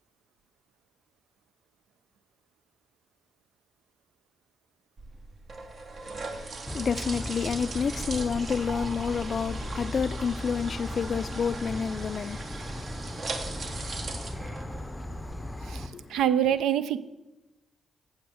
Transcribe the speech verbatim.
Definitely, and it makes me want to learn more about other influential figures, both men and women. Have you read any fic-